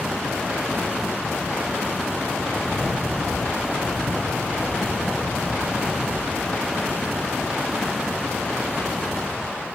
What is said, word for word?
(no speech)